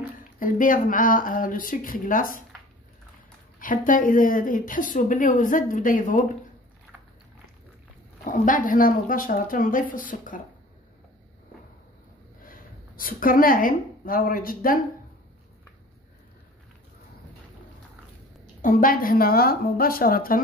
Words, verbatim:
البيض مع لو سكر غلاس حتى اذا تحسوا بلي هو زاد بدا يذوب. ومن بعد هنا مباشره نضيف السكر، سكر ناعم ضروري جدا. ومن بعد هنا مباشره